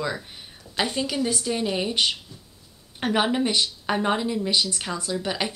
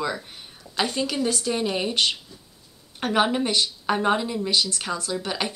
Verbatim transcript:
I think in this day and age, I'm not an admission, I'm not an admissions counselor, but I